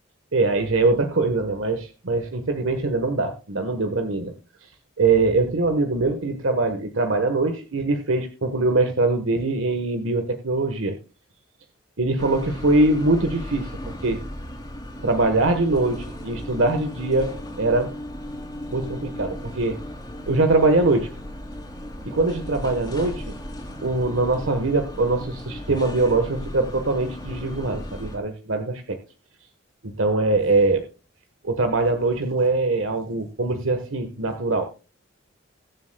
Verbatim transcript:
É, aí já é outra coisa, né? Mas, mas infelizmente ainda não dá, ainda não deu para mim, né? É, eu tenho um amigo meu que ele trabalha, ele trabalha à noite e ele fez, concluiu o mestrado dele em biotecnologia. Ele falou que foi muito difícil, porque trabalhar de noite e estudar de dia era muito complicado, porque eu já trabalhei à noite. E quando a gente trabalha à noite, o, na nossa vida, o nosso sistema biológico fica totalmente desregulado, sabe? Em vários, vários aspectos. Então, é, é, o trabalho à noite não é algo, como dizer assim, natural.